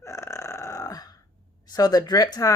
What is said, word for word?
Uh, so the drip towel